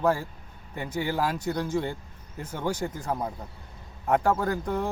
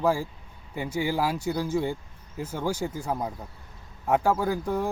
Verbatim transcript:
आहेत त्यांचे हे लहान चिरंजीव आहेत, ते सर्व शेती सांभाळतात. आतापर्यंत